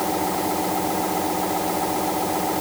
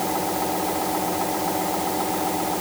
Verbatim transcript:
(no speech)